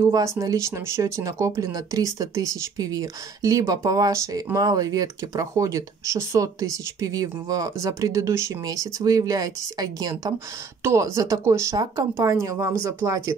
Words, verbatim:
у вас на личном счете накоплено триста тысяч пи ви, либо по вашей малой ветке проходит шестьсот тысяч пи ви в, за предыдущий месяц, вы являетесь агентом, то за такой шаг компания вам заплатит